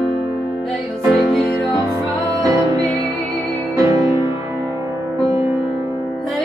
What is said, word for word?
that you'll take it all from me.